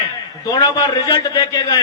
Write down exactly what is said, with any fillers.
दो number result देके गए।